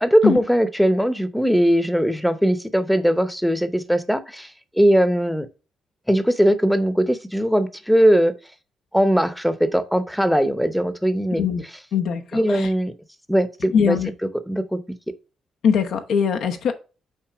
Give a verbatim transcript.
Un peu comme mon Mmh. frère actuellement du coup et je je l'en félicite en fait d'avoir ce cet espace-là et hem et du coup, c'est vrai que moi de mon côté, c'est toujours un petit peu, heu, en marche en fait, en en «travail» on va dire entre guillemets Mmh. D'accord et hem, ouais, c'est et ouais, c'est un hem peu com un peu compliqué. D'accord et heu, est-ce que